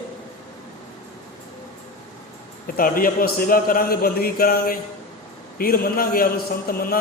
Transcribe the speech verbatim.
ਕਿ ਤੁਹਾਡੀ ਆਪਾਂ ਸੇਵਾ ਕਰਾਂਗੇ, ਬੰਦਗੀ ਕਰਾਂਗੇ, ਪੀਰ ਮੰਨਾਂਗੇ, ਆਪ ਨੂੰ ਸੰਤ ਮੰਨਾਂਗੇ।